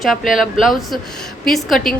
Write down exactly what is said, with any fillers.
आपल्याला blouse piece cutting